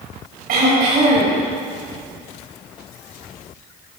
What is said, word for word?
(no speech)